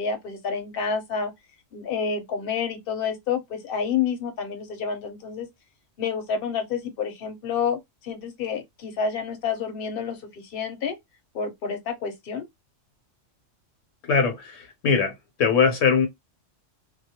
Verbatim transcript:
pues, estar en casa, eh, comer y todo esto, pues, ahí mismo también lo estás llevando. Entonces, me gustaría preguntarte si, por ejemplo, sientes que quizás ya no estás durmiendo lo suficiente por por esta cuestión. Claro, mira, te voy a hacer un